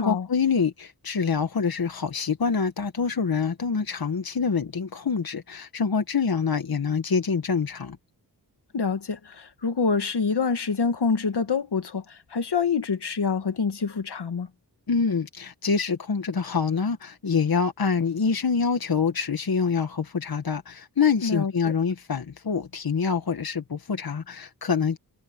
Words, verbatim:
靠哦，规律治疗或者是好习惯呢，大多数人啊都能长期的稳定控制，生活质量呢也能接近正常。了解。如果是一段时间控制的都不错，还需要一直吃药和定期复查吗？嗯，即使控制的好呢，也要按医生要求持续用药和复查的。慢性病啊，了解。容易反复停药或者是不复查，可能